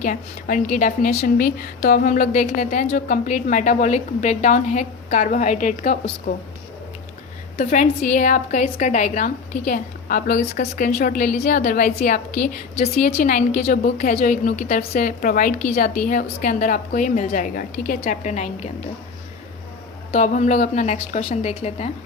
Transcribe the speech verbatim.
क्या और इनकी डेफिनेशन भी। तो अब हम लोग देख लेते हैं जो कंप्लीट मेटाबॉलिक ब्रेकडाउन है कार्बोहाइड्रेट का उसको। तो फ्रेंड्स ये है आपका इसका डायग्राम, ठीक है, आप लोग इसका स्क्रीनशॉट ले लीजिए। अदरवाइज़ ये आपकी जो सी एच ई नाइन की जो बुक है जो इग्नू की तरफ से प्रोवाइड की जाती है उसके अंदर आपको ये मिल जाएगा, ठीक है, चैप्टर नाइन के अंदर। तो अब हम लोग अपना नेक्स्ट क्वेश्चन देख लेते हैं।